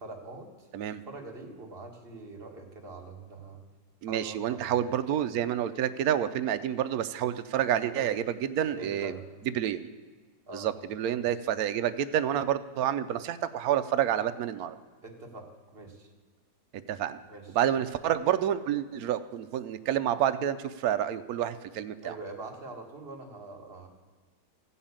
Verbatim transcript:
ثلاث نقط. تمام. اتفرج عليه وابعت لي رأيك كده على ال على ماشي، وانت حاول الأفلام. برضو زي ما انا قلت لك كده، هو فيلم قديم برضو بس حاول تتفرج عليه، هيعجبك جدا. بيبي آه، لاين. بيبليون. اه. بالظبط، بيبليون ده يتف- هيعجبك جدا، وانا برضو هعمل بنصيحتك واحاول اتفرج على باتمان النهارده. اتفقنا ماشي. اتفقنا. وبعد ماشي. ما نتفرج برضو نقول الرأ- نقول- نتكلم مع بعض كده، نشوف رأي كل واحد في الفيلم بتاعه. ايوه ابعت لي على طول وانا ه...